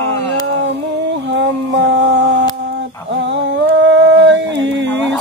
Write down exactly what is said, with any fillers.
Ya Muhammad